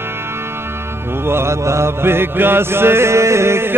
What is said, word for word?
वादा बेगा से